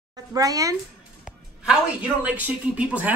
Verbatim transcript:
Brian? Howie, you don't like shaking people's hands?